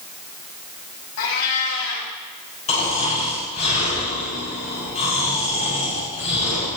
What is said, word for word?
(no speech)